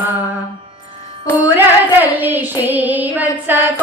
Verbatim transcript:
ಊರದಲ್ಲಿ Srivatsa